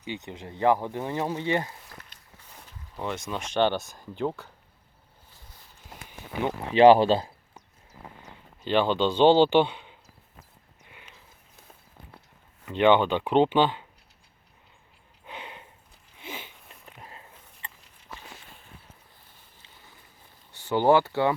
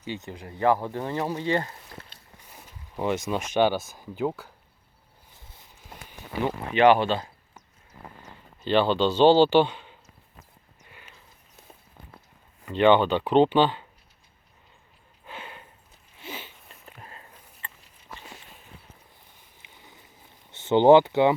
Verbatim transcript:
скільки вже ягоди на ньому є. Ось у нас ще раз дюк. Ну, ягода. Ягода золото. Ягода крупна. Солодка.